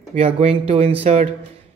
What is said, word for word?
we are going to insert